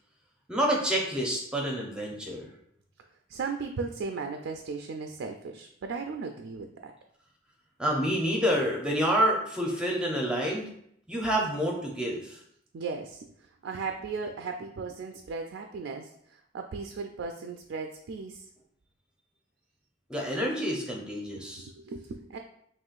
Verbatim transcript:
Not a checklist, but an adventure. Some people say manifestation is selfish, but I don't agree with that. Uh, me neither. When you're fulfilled and aligned, you have more to give. Yes, a happier happy person spreads happiness, a peaceful person spreads peace. Yeah, energy is contagious. And